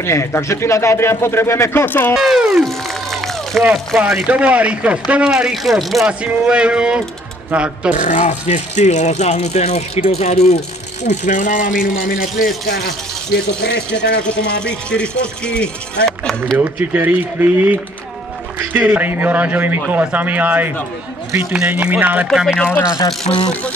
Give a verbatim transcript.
Nie, takže tu nad Adrian potrebujeme koto. No páni, to bola rýchlosť, to bola rýchlosť, vlasy mu vejú. Tak to krásne štýlovo zahnuté nožky dozadu. Úsmev na maminu, mamina tlieska. Je to presne tak, ako to má byť, štyri stotky. Bude určite rýchly. štyri oranžovými kolesami aj s bytunejnými nálepkami na odrážačku.